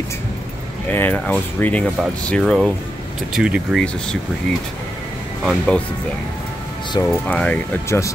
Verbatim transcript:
and I was reading about zero to two degrees of superheat on both of them. So I adjusted